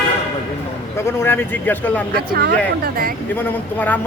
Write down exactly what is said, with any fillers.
তখন ওরে আমি জিজ্ঞাসা করলাম যে তুমি যে এমন এমন তোমার